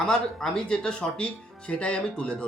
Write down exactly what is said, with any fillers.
আমার আমি যেটা সঠিক সেটাই আমি তুলে ধরব।